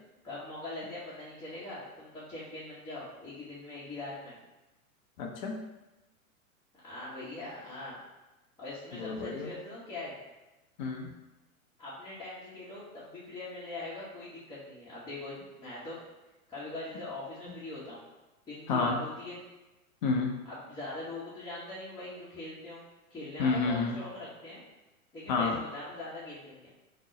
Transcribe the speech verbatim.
कब मौका लग जाए पता नहीं चलेगा, तुम कब चैंपियन बन जाओ, एक ही दिन में, एक ही रात में। अच्छा हाँ भैया हाँ। और इसमें बहुत सबसे अच्छी बढ़िया। बात तो क्या है, हम्म। अपने टाइम से खेलो तब भी प्लेयर मिल जाएगा, कोई दिक्कत नहीं है। अब देखो मैं तो कभी कभी जैसे ऑफिस में फ्री होता हूँ, दिन की बात हाँ। होती है, हम्म अब ज्यादा लोगों को तो जानता नहीं हूँ भाई जो खेलते हो, खेलने हम्म वाला हम्म बहुत हम्म, शौक रखते हैं, लेकिन वैसे हाँ। बता रहा हूँ ज्यादा खेलते नहीं है।